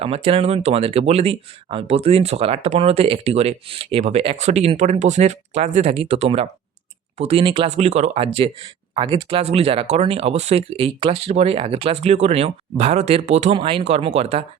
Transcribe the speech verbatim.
আমার চ্যানেলে নতুন তোমাদেরকে বলে দিই, আমি প্রতিদিন সকাল আটটা পনেরোতে একটি করে এভাবে একশোটি ইম্পর্টেন্ট প্রশ্নের ক্লাস দিয়ে থাকি। তো তোমরা প্রতিদিন এই ক্লাসগুলি করো। আর যে আগের ক্লাসগুলি যারা করোনি অবশ্যই এই ক্লাসটির পরে আগের ক্লাসগুলিও করে নিও। ভারতের প্রথম আইন কর্মকর্তা